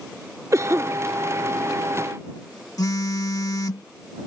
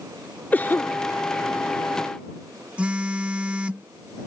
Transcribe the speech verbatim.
(no speech)